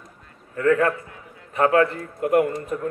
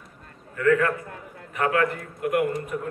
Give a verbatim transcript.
रेखा थापाजी कता हुनुहुन्छ?